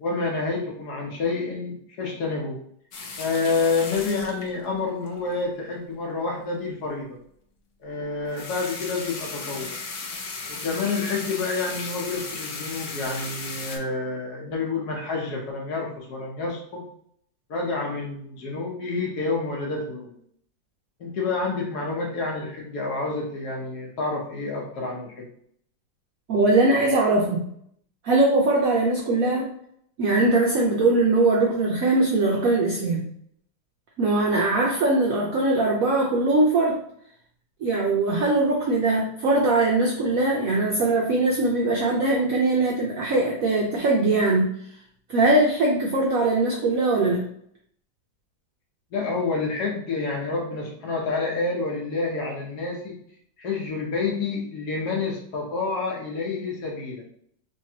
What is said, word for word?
وما نهيتكم عن شيء فاجتنبوه. النبي يعني أمر إن هو يتأدي مرة واحدة، دي الفريضة، آه بعد كده بيبقى تطوع. وكمان الحج بقى يعني يوجب الذنوب، يعني آه النبي بيقول من حج فلم يرفث ولم يسقط رجع من ذنوبه كيوم ولدته. انت بقى عندك معلومات ايه عن الحج، او عاوزة يعني تعرف ايه اكتر عن الحج؟ هو اللي انا عايز اعرفه، هل هو فرض على الناس كلها؟ يعني انت مثلا بتقول ان هو الركن الخامس من اركان الاسلام، ما انا عارفه ان الاركان الاربعه كلهم فرض، يعني وهل الركن ده فرض على الناس كلها؟ يعني مثلا في ناس ما بيبقاش عندها امكانيه انها تبقى تحج يعني، فهل الحج فرض على الناس كلها ولا لا؟ لا، هو الحج يعني ربنا سبحانه وتعالى قال ولله على الناس حج البيت لمن استطاع إليه سبيلا.